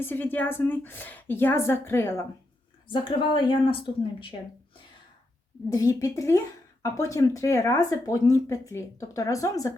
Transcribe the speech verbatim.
відв'язаний, я закрила. Закривала я наступним чином. Дві петлі, а потім три рази по одній петлі. Тобто разом закривала.